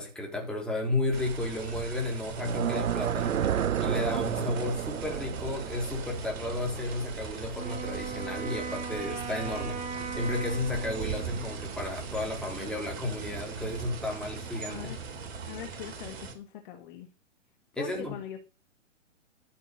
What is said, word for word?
secreta, pero sabe muy rico y lo envuelven en hoja creo que de plátano y le da un sabor súper rico. Es súper tardado hacer un zacahuil de forma tradicional y aparte está enorme. Siempre que hacen zacahuil lo hacen como que para toda la familia o la comunidad, entonces es un tamal gigante. A ver, quiero saber qué es un zacahuil. Ese no. Cuando yo...